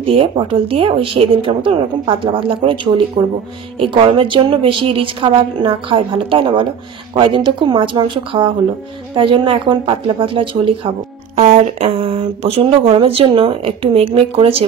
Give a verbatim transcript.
দিয়ে পটল দিয়ে ওই সেই দিনকার মতো ওরকম পাতলা পাতলা করে ঝোলই করব। এই গরমের জন্য বেশি রিচ খাবার না খাওয়াই ভালো, তাই না বলো? কয়েকদিন তো খুব মাছ মাংস খাওয়া হলো, তাই জন্য এখন পাতলা পাতলা ঝোলই খাবো। আর প্রচন্ড গরমের জন্য একটু মেঘ মেঘ করেছে,